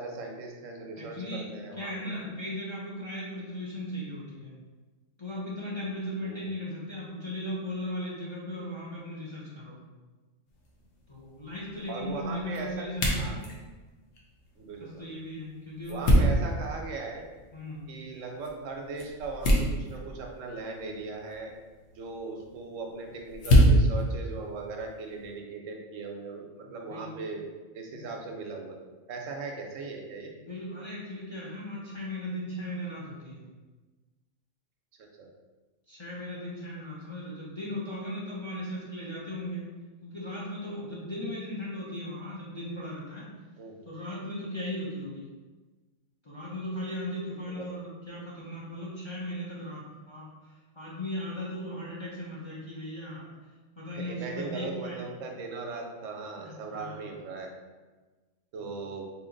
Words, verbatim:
Scientist हैं जो research actually करते हैं क्या वहाँ है ना, पे। कई जगह आपको क्रायोजेनिक सोल्यूशन चाहिए होती है, तो आप इतना टेम्परेचर मेंटेन हम्म। नहीं कर सकते, आप चले जाओ पोलर वाली जगह पे और वहां पे अपनी रिसर्च करो, तो लाइफ तो और लेकिन वहाँ पे बेनिफिट ऐसा, नहीं ज्यादा हाँ, है। बस तो बिल्कुल। ये भी है क्योंकि वो। वहाँ पे ऐसा कहा गया है हम्म। कि लगभग हर देश का वहाँ पे कुछ ना कुछ अपना लैंड एरिया है, जो उसको वो अपने टेक्निकल रिसर्चेज वगैरह के लिए डेडिकेटेड किए हुए हैं, मतलब वहाँ पे बिल्कुल इस हिसाब से मिला हुआ है। ऐसा है क्या, सही है क्या ये? बिल्कुल। अरे एक्चुअली क्या है ना, वहाँ छह महीने दिन छह महीने रात होती है। अच्छा अच्छा। छह महीने दिन छह महीने रात, समझ रहे हो? जब दिन होता होगा ना तब वहाँ रिसर्च के लिए जाते होंगे, क्योंकि रात में तो जब दिन में इतनी ठंड होती है वहाँ, जब दिन पड़ा रहता है, हम्म, तो रात में तो क्या ही होती होगी। तो रात में तो खाली आंधी तूफान और मतलब क्या खतरनाक, मतलब छह महीने तक रात आप, आदमी आधा तो हार्ट अटैक से मर जाए कि भैया पता नहीं हम सुबह इमेजिन करो देख कि पाए। मतलब उनका दिन और रात का, हाँ, सब रात में ही हाँ हो रहा है। तो